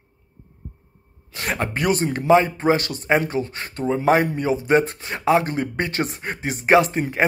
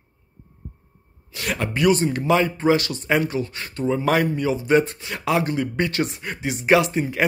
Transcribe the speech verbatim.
Abusing my precious ankle to remind me of that ugly bitch's disgusting